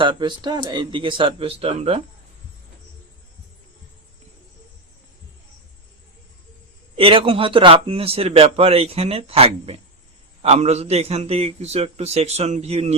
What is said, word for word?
সারফেসটা, আর এইদিকে সারফেসটা আমরা এরকম হয়তো রাফনেসের ব্যাপার এইখানে থাকবে। আমরা যদি এখান থেকে কিছু একটু সেকশন ভিউ